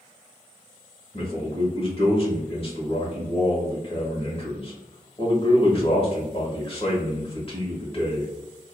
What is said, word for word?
Mythalhood was dozing against the rocky wall of the cavern entrance, while the girl, exhausted by the excitement and fatigue of the day,